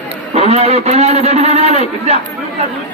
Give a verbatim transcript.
కొనాలి కొనాలి గట్టిగా